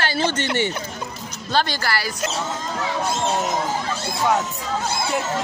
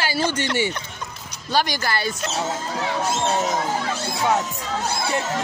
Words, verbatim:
I know the name. Love you guys. Uh, in fact, cake